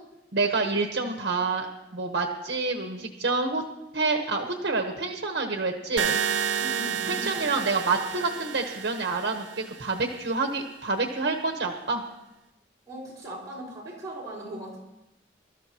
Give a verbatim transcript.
내가 일정 다 뭐 맛집, 음식점, 호텔, 아 호텔 말고 펜션 하기로 했지. 펜션이랑 내가 마트 같은 데 주변에 알아놓게. 그 바베큐 하기 바베큐 할 거지 아빠? 어, 그치. 아빠는 바베큐 하러 가는 거 같아.